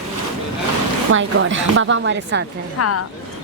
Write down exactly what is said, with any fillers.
My God, बाबा हमारे साथ हैं। हाँ